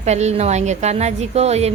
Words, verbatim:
पहले नवाएंगे कान्हा जी को। ये